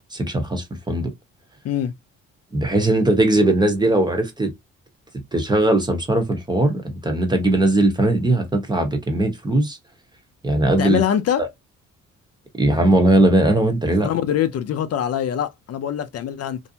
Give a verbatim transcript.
سيكشن خاص في الفندق، امم بحيث ان انت تجذب الناس دي. لو عرفت ت- تشغل سمسارة في الحوار، انت ان انت تجيب الناس دي الفنادق دي هتطلع بكمية فلوس يعني قد ال... تعملها انت. يا عم والله يلا بقى انا وانت، ليه اصل انا لا؟ مودريتور، دي خطر عليا، لا انا بقول لك تعملها انت.